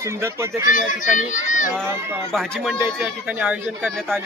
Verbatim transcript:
सुंदर पद्धतीने या ठिकाणी भाजी मंडईचे या ठिकाणी आयोजन करण्यात आले।